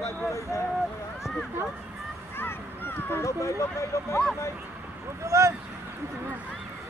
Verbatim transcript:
Loop mee, loop mee, loop mee, loop mee.